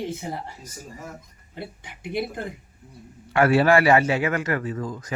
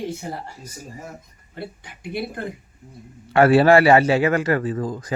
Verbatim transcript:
ಈ ಸಲ ಈ ಸಲ ಬರೀ ತಟ್ಟಿಗೆ ಇರ್ತದೆ ರೀ ಅದೇನೋ ಅಲ್ಲಿ ಅಲ್ಲಿ ಆಗ್ಯದಲ್ರಿ ಅದು ಇದು